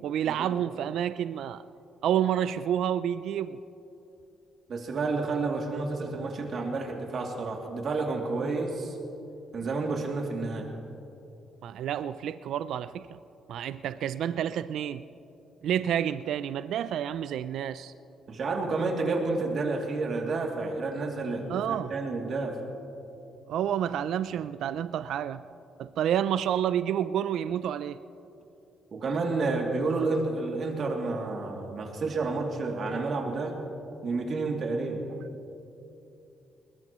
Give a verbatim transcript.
وبيلعبهم في اماكن ما اول مره يشوفوها وبيجيبوا. بس بقى اللي خلى برشلونه تخسر في الماتش بتاع امبارح الدفاع، الصراحه الدفاع اللي كان كويس كان زمان برشلونه في النهائي. ما لا وفليك برضه على فكره، ما انت كسبان ثلاثة اتنين ليه تهاجم تاني؟ ما تدافع يا عم زي الناس. مش عارف، وكمان انت جايب جول في الدقيقه الاخيره، دافع لا نزل الدفاع اه تاني وتدافع. هو ما اتعلمش من بتاع الانتر حاجه، الطليان ما شاء الله بيجيبوا الجون ويموتوا عليه. وكمان بيقولوا الإنتر الإنتر ما ما خسرش على ماتش على ملعبه ده من مئتين يوم تقريبا.